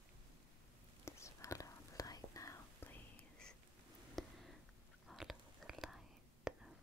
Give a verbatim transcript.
Just follow the light now, please. Follow the light.